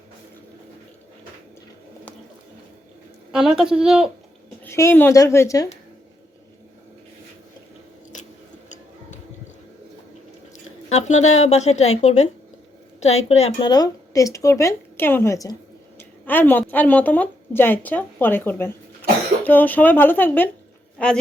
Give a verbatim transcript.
আমার কাছে তো সেই মজার হয়েছে। আপনারা বাসায় ট্রাই করবেন, ট্রাই করে আপনারাও টেস্ট করবেন কেমন হয়েছে, আর মত আর মতামত যা ইচ্ছা পরে করবেন। তো সবাই ভালো থাকবেন।